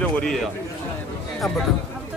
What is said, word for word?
हो रही है आप बताओ।